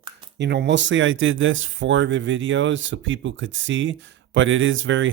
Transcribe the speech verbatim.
You know, mostly I did this for the videos so people could see, but it is very